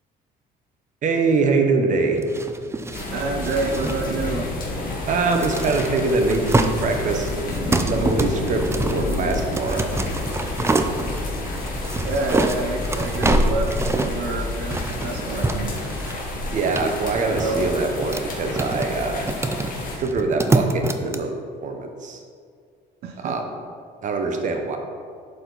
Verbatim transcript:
Hey, how you doing today? I'm very good. How are you? I'm just kind of taking a new practice some of the script for the class tomorrow. Yeah, yeah, well, I gotta steal that one because I uh, scripted that bucket in the performance. Uh, I don't understand why.